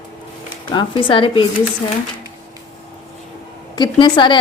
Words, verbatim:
काफ़ी सारे पेजेस है, कितने सारे